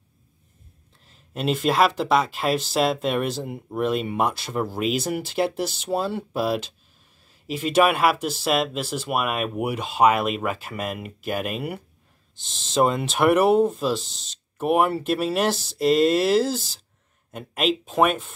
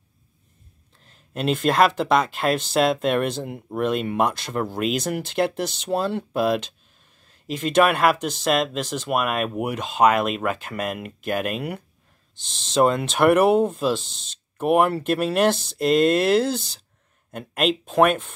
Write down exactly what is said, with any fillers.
And if you have the Batcave set, there isn't really much of a reason to get this one, but if you don't have this set, this is one I would highly recommend getting. So in total, the score I'm giving this is an eight point